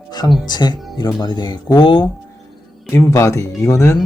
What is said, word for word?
항체 이런 말이 되겠고 embody 이거는